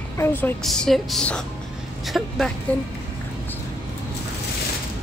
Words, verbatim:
I was like six back then.